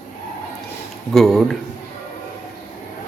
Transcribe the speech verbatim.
good